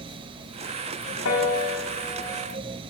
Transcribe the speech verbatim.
(no speech)